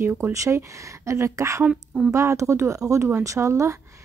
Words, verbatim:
وكل شيء نركعهم، ومن بعد غدوة غدوة ان شاء الله